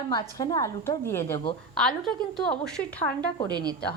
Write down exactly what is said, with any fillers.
মাঝখানে আলুটা দিয়ে দেব। আলুটা কিন্তু অবশ্যই ঠান্ডা করে নিতে হবে।